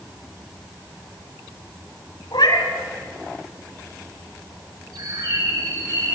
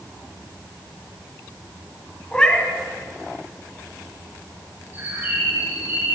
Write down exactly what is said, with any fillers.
(no speech)